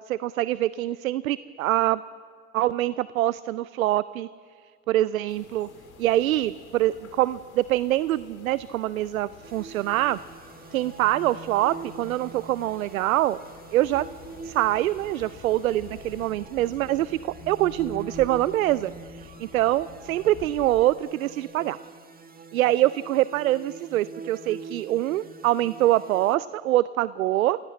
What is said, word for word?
você consegue ver quem sempre uh, aumenta a aposta no flop, por exemplo. E aí, por, como, dependendo, né, de como a mesa funcionar, quem paga o flop, quando eu não tô com a mão legal, eu já saio, né, já foldo ali naquele momento mesmo, mas eu, fico, eu continuo observando a mesa. Então, sempre tem o outro que decide pagar. E aí eu fico reparando esses dois, porque eu sei que um aumentou a aposta, o outro pagou,